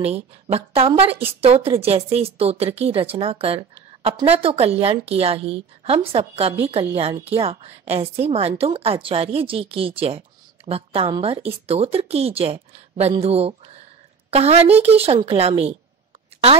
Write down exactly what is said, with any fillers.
ने भक्तांबर स्तोत्र जैसे स्तोत्र की रचना कर अपना तो कल्याण किया ही, हम सबका भी कल्याण किया। ऐसे मानतुंग आचार्य जी की जय। भक्तांबर स्तोत्र की जय। बंधुओं, कहानी की श्रृंखला में आज